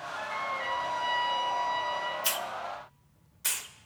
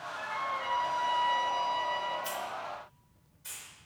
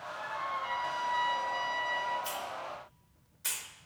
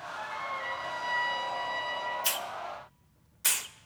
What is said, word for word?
(no speech)